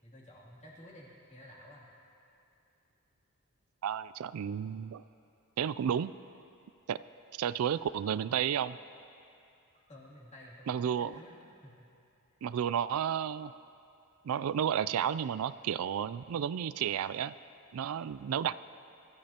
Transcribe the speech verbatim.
Thì tôi chọn trái chuối đi, nghe nó đảo quá. À, chọn thế mà cũng đúng. Chả, chả chuối của người miền Tây ấy ông. Ờ, miền Tây là cái Mặc gì chả dù chuối. mặc dù nó nó nó gọi là cháo nhưng mà nó kiểu nó giống như chè vậy á, nó nấu đặc.